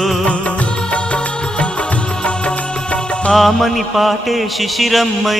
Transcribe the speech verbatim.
ఆమని పాటే శిశిరమ్మై